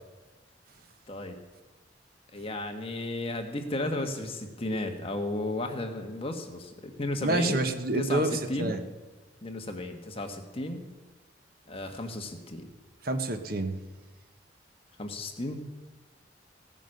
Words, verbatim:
طيب، يعني هديك ثلاثة بس في الستينات أو واحدة في- بص بص ماشي اتنين وسبعين، ماشي، ادوها في تسعة وستين، الستينات. اتنين وسبعين، تسعة وستين، آه خمسة وستين. خمسة وستين. خمسة وستين.